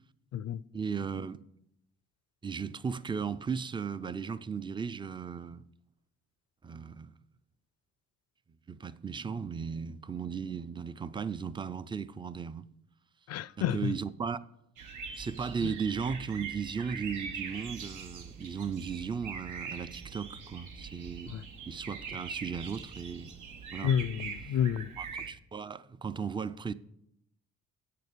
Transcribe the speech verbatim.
Mhm. Et, euh, et je trouve que en plus, euh, bah, les gens qui nous dirigent, euh, euh, je veux pas être méchant, mais comme on dit dans les campagnes, ils n'ont pas inventé les courants d'air, hein. C'est-à-dire que ils ont pas, c'est pas des, des gens qui ont une vision du, du monde, euh, ils ont une vision euh, à la TikTok, quoi. C'est, Ouais. ils swappent d'un sujet à l'autre et voilà. Mhm. Mhm. Quand tu vois, quand on voit le pré